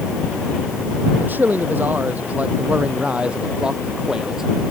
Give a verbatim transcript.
Chilling the Bazaars was like the whirring rise of a flock of quails.